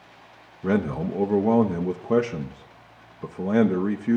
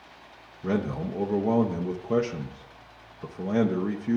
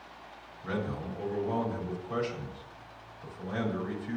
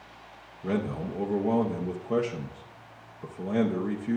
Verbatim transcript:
Redhelm overwhelmed him with questions, but Philander refused